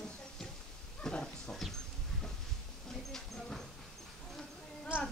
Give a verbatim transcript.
Para